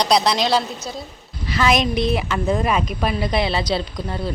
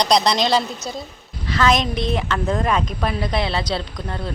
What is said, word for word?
పెద్ద అనేవాళ్ళు ఎంత ఇచ్చారు? హాయ్ అండి, అందరూ రాఖీ పండుగ ఎలా జరుపుకున్నారు?